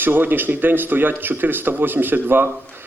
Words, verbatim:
Сьогоднішній день стоять чотириста вісімдесят два